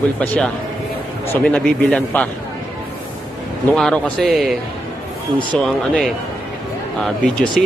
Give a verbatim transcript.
pa siya. So may nabibilan pa. Nung araw kasi uso ang ano eh, uh, video scene.